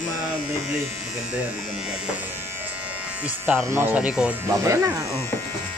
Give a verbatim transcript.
Maganda yan, hindi na magaganda. Star no, sa likod. Babala na, oh.